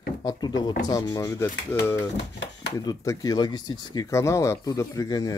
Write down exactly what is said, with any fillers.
Оттуда вот сам, видать, идут такие логистические каналы, оттуда пригоняют.